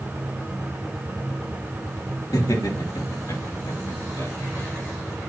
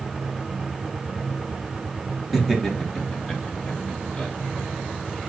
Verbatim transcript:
(no speech)